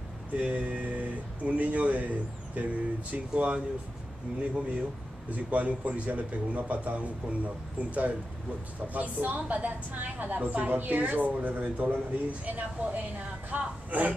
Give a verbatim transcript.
Eh, un niño de cinco años, un hijo mío, de cinco años, un policía le pegó una patada con la punta del zapato, lo tiró al piso, le reventó la nariz.